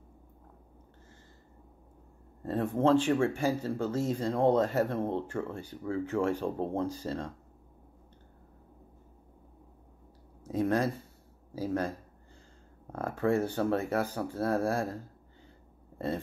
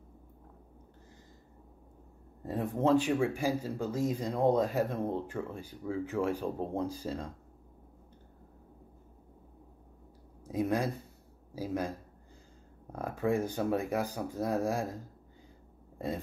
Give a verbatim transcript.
And if once you repent and believe, then all of heaven will rejoice over one sinner. Amen. Amen. I pray that somebody got something out of that. And